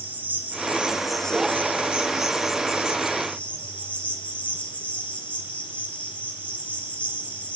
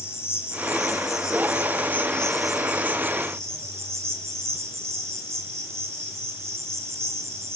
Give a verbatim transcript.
(no speech)